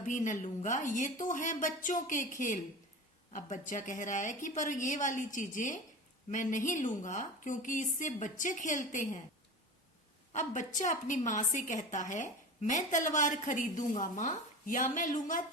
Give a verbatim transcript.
कभी न लूंगा, ये तो हैं बच्चों के खेल। अब बच्चा कह रहा है कि पर ये वाली चीजें मैं नहीं लूंगा क्योंकि इससे बच्चे खेलते हैं। अब बच्चा अपनी माँ से कहता है मैं तलवार खरीदूंगा माँ, या मैं लूंगा